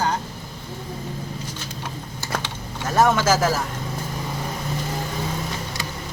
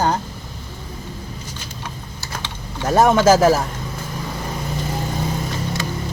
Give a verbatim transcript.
Ha? Dala o madadala?